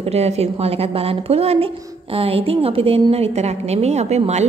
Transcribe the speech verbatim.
අපිට film hall එකත් බලන්න පුළුවන් නේ. ඉතින් අපි දෙන්න විතරක් නෙමෙයි අපේ මල්